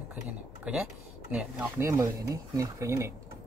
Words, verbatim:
ឃើញនេះឃើញទេនេះអ្នកនេះមើលនេះនេះឃើញនេះ